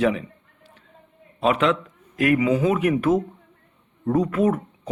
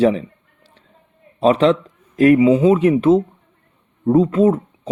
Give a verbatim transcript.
জানেন। অর্থাৎ এই মোহর কিন্তু রূপুর